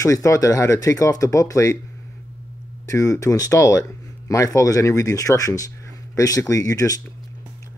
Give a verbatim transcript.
actually thought that I had to take off the butt plate to to install it. My fault is I didn't read the instructions. Basically, you just